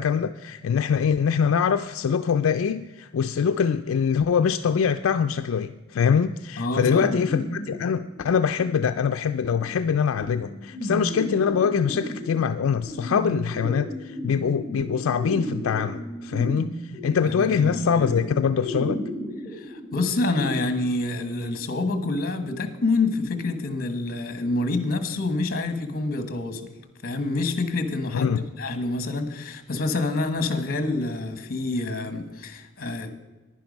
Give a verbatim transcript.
كامله ان احنا ايه ان احنا نعرف سلوكهم ده ايه، والسلوك اللي هو مش طبيعي بتاعهم شكله ايه، فاهمني؟ اه فدلوقتي ايه فاهم. فدلوقتي انا انا بحب ده انا بحب ده وبحب ان انا اعالجهم. بس انا مشكلتي ان انا بواجه مشاكل كتير مع الاونرز صحاب الحيوانات، بيبقوا بيبقوا صعبين في التعامل، فاهمني؟ انت بتواجه ناس صعبه زي كده برضه في شغلك؟ بص انا يعني الصعوبة كلها بتكمن في فكرة ان ال- المريض نفسه مش عارف يكون بيتواصل، فاهم؟ مش فكرة انه حد من امم اهله مثلا. بس مثلا انا أنا شغال في